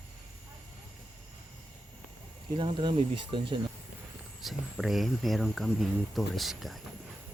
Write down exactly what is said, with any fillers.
Kailangan talaga may distansya na. Siyempre, meron kaming tourist guide.